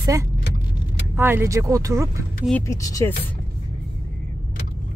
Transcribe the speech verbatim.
ailecek oturup yiyip içeceğiz.